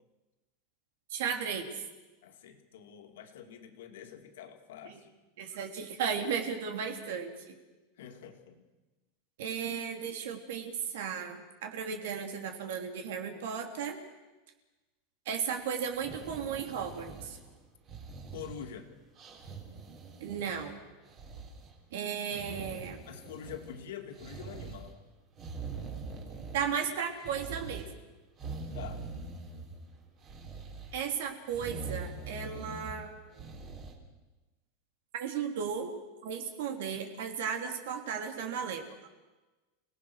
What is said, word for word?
Xadrez. Acertou, mas também depois dessa ficava fácil. Essa dica aí me ajudou bastante. É, deixa eu pensar. Aproveitando que você tá falando de Harry Potter, essa coisa é muito comum em Hogwarts. Coruja. Não. É... Mas coruja podia, porque coruja é um animal. Dá mais pra coisa mesmo. Tá. Essa coisa, ela ajudou a esconder as asas cortadas da Malévola.